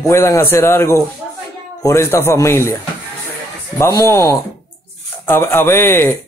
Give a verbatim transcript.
puedan hacer algo por esta familia. Vamos a, a ver